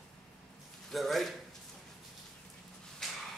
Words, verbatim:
Is that right?